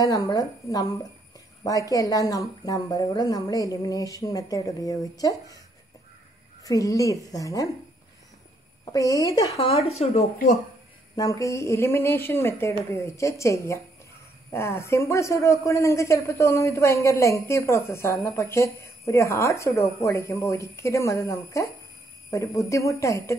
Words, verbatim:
നമ്മൾ നമ്പർ ബാക്കി എല്ലാ നമ്പറുകളും നമ്മൾ എലിമിനേഷൻ മെത്തേഡ് ഉപയോഗിച്ച് ഫില്ല് ചെയ്തതാണ്. അപ്പോൾ ഏത് ഹാർഡ് സുഡോക്കുവോ നമുക്ക് ഈ എലിമിനേഷൻ മെത്തേഡ് ഉപയോഗിച്ച് ചെയ്യാം. സിമ്പിൾ സുഡോക്കുവിന് നിങ്ങൾക്ക് ചിലപ്പോൾ തോന്നും ഇത് ഭയങ്കര ലെങ്തി പ്രോസസ്സാണ്. പക്ഷേ ഒരു ഹാർഡ് സുഡോക്കു കളിക്കുമ്പോൾ ഒരിക്കലും അത് നമുക്ക് ഒരു ബുദ്ധിമുട്ടായിട്ട്